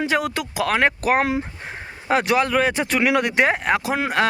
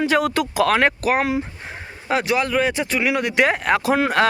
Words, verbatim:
যেহেতু অনেক কম জল রয়েছে চূর্ণী নদীতে, এখন